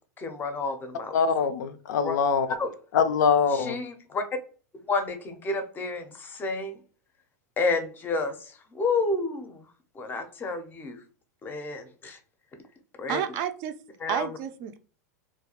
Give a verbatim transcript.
can run all the mouths. Alone, alone, alone. She Brandy's the one that can get up there and sing and just woo. What I tell you, man. Brandy, I, I just, I just,